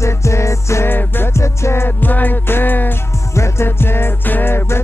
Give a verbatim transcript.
rat-a-tat-tat, rat-a-tat like that, rat-a-tat-tat,